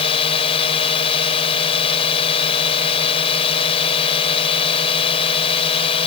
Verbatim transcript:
(no speech)